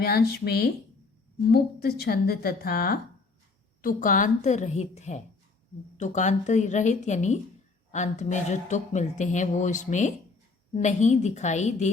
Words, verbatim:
काव्यांश में मुक्त छंद तथा तुकांत रहित है। तुकांत रहित यानी अंत में जो तुक मिलते हैं वो इसमें नहीं दिखाई दे